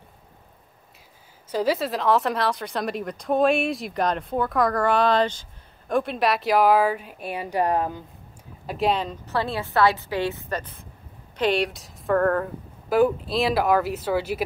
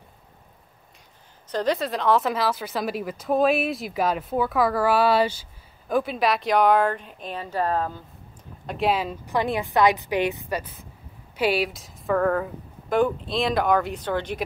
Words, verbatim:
So this is an awesome house for somebody with toys. You've got a four-car garage, open backyard, and um, again, plenty of side space that's paved for boat and R V storage. You can